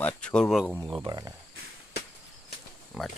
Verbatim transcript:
মাছ করবো ঘুমবো পারে না মাছ